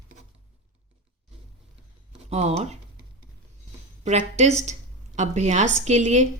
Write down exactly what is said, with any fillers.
और प्रैक्टिस्ड अभ्यास के लिए